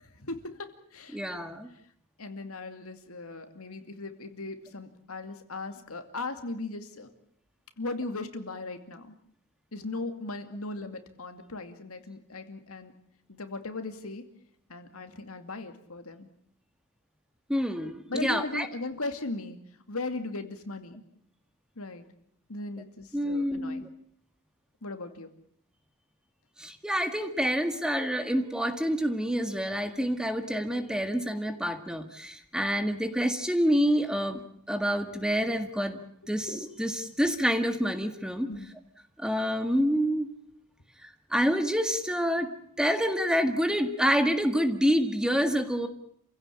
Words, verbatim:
Yeah. And then I'll just uh, maybe if they if they some I'll just ask uh, ask maybe just uh, what do you wish to buy right now. There's no money, no limit on the price, and I think I think and the whatever they say, and I think I'll buy it for them. Hmm. But then Yeah. they're gonna and then question me, where did you get this money? Right. Then it is uh, annoying. Hmm. What about you? Yeah, I think parents are uh, important to me as well. I think I would tell my parents and my partner, and if they question me uh, about where I've got this this this kind of money from, um, I would just uh, tell them that, that good I did a good deed years ago.